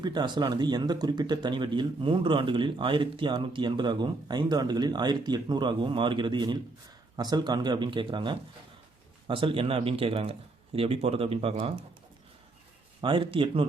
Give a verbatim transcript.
குறிப்பிட்ட அசலானது எந்த குறிப்பிட்ட தனி வட்டியில் மூன்று ஆண்டுகளில் ஆயிரத்தி அறுநூற்றி எண்பதாகவும் ஐந்து ஆண்டுகளில் ஆயிரத்தி எட்நூறாகவும் மாறுகிறது எனில் அசல் காண்க அப்படின்னு கேட்குறாங்க. அசல் என்ன அப்படின்னு கேட்குறாங்க. இது எப்படி போகிறது அப்படின்னு பார்க்கலாம். ஆயிரத்தி எட்நூறு